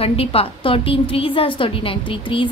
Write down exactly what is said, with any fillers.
கண்டிப்பா thirteen threes are thirty nine three threes